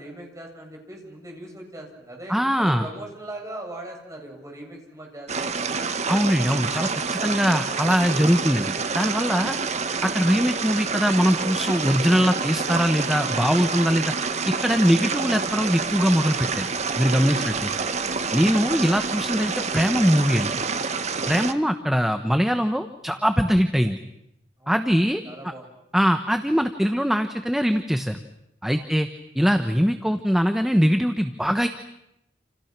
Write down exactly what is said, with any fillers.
Remake చేస్తున్నా అని చెప్పేసి ముందే న్యూస్ వచ్చేస్తుంది. అదే ఒక ఆ! ప్రమోషన్‌లాగా వాడేస్తున్నారు. ఒక రీమేక్ సినిమా చేస్తున్నాము అవునండి. అవును. చాలా ఖచ్చితంగా అలా జరుగుతుందండి. దానివల్ల అక్కడ రీమేక్ మూవీ కదా! మనం చూసాం. ఒరిజినల్‌లా తీస్తారా లేదా? బావుంటుందా లేదా? ఇక్కడ నెగెటివ్‌లెతకడం ఎక్కువగా మొదలుపెట్టారు. మీరు గమనించినట్టయితే. నేను ఇలా చూసిందైతే 'ప్రేమమ్' మూవీ అండి. 'ప్రేమమ్' అక్కడ మలయాళంలో చాలా పెద్ద హిట్ అయింది. అది అవునవును. చాలా ఆహ్, బావుంది. ఆ! అది మన తెలుగులో 'నాగ చైతన్య' రీమేక్ చేశారు. అయితే ఇలా రీమేక్ అవుతుంది అనగానే నెగటివిటీ బాగా